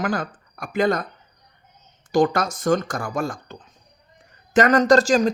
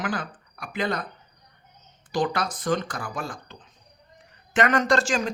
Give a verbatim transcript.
मनात आपल्याला तोटा सहन करावा लागतो. त्यानंतरचे